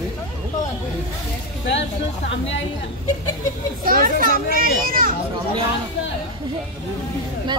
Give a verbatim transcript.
Sir sir सामने आइए, sir सामने आइए ना।